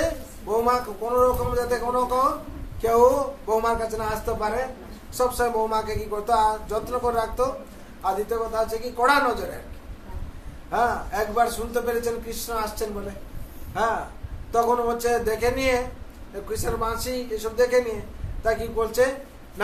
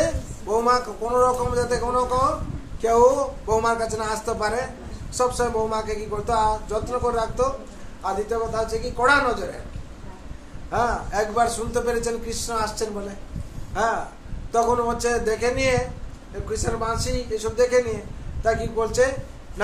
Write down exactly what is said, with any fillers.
বৌমা কোন রকম যাতে কোন কেউ বৌমার কাছে না আসতে পারে, সবসময় বৌমাকে কি করতো, যত্ন করে রাখতো। আর দ্বিতীয় কথা হচ্ছে কি কড়া নজরে। হ্যাঁ, একবার শুনতে পেরেছেন কৃষ্ণ আসছেন বলে, হ্যাঁ, তখন হচ্ছে দেখে নিয়ে কৃষ্ণের বাঁশি এসব দেখে নিয়ে তা কি করছে,